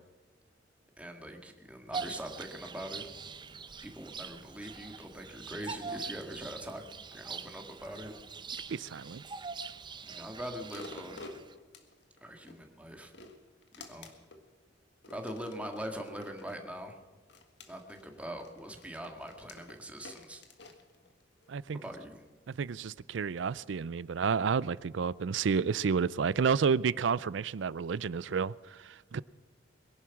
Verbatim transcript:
and like you know, never stop thinking about it. People will never believe you. They'll think you're crazy if you ever try to talk and open up about it. Be silent. You know, I'd rather live a, a human life. You know, I'd rather live my life I'm living right now, not think about what's beyond my plane of existence. I think. What about you? I think it's just the curiosity in me, but I, I would like to go up and see see what it's like, and also it would be confirmation that religion is real.